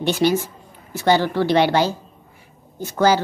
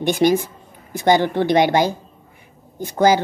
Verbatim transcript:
This means square root two divided by square root